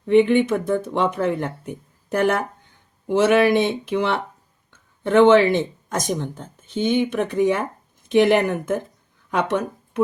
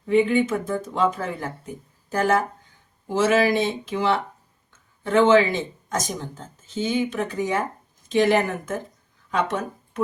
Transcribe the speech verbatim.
वेगळी पद्धत वापरावी लागते. त्याला वरळणे किंवा रवळणे असे म्हणतात. ही प्रक्रिया केल्यानंतर आपण